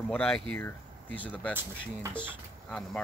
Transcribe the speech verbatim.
From what I hear, these are the best machines on the market.